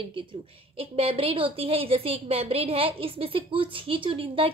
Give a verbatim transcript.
के थ्रू। एक मेम्ब्रेन होती है, जैसे एक मेम्ब्रेन है, इसमें से कुछ ही चुनिंदा